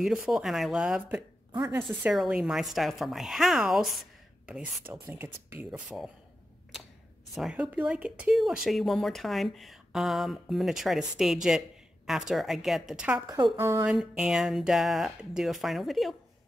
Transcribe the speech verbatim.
beautiful and I love, but aren't necessarily my style for my house, but I still think it's beautiful. So I hope you like it too. I'll show you one more time. Um, I'm going to try to stage it after I get the top coat on and uh, do a final video.